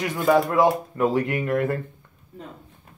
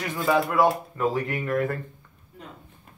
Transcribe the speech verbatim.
Using the bathroom at all? No leaking or anything? No.